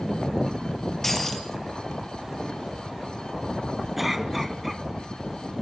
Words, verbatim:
(no speech)